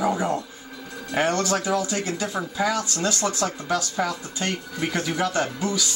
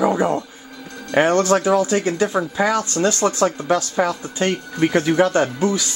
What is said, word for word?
Go, go. And it looks like they're all taking different paths, and this looks like the best path to take because you got that boost